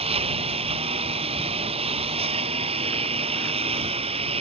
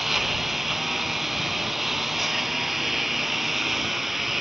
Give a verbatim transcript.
(no speech)